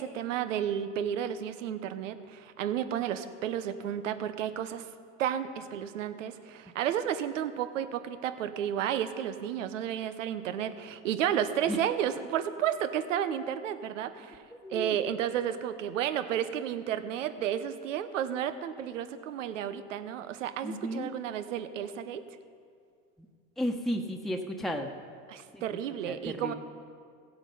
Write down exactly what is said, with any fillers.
Este tema del peligro de los niños en internet a mí me pone los pelos de punta porque hay cosas tan espeluznantes. A veces me siento un poco hipócrita porque digo, ay, es que los niños no deberían estar en internet. Y yo a los trece años, por supuesto que estaba en internet, ¿verdad? Eh, entonces es como que, bueno, pero es que mi internet de esos tiempos no era tan peligroso como el de ahorita, ¿no? O sea, ¿has escuchado alguna vez el Elsagate? Eh, sí, sí, sí, he escuchado. Es terrible. Es terrible. Y como